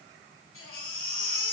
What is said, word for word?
(no speech)